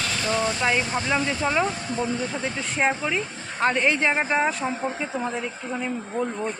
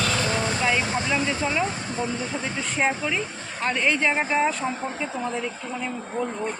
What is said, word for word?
তো তাই ভাবলাম যে চলো বন্ধুদের সাথে একটু শেয়ার করি, আর এই জায়গাটা সম্পর্কে তোমাদের একটুখানি বলবো